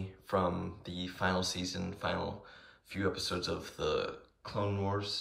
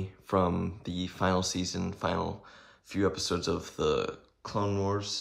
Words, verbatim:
from the final season, final few episodes of the Clone Wars